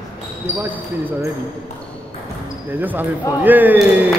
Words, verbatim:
The match is finished already. They're just having fun. Yay!